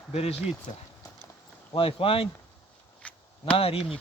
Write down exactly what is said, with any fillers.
бережіться. Лайфлайн на рівні